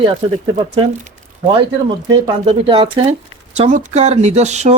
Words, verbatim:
আছে, দেখতে পাচ্ছেন হোয়াইটের মধ্যে পাঞ্জাবিটা আছে, চমৎকার নিজস্ব